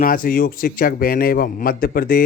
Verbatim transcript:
से योग शिक्षक बहन एवं मध्य प्रदेश